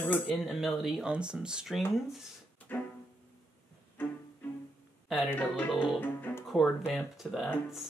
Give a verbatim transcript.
wrote in a melody on some strings, added a little chord vamp to that.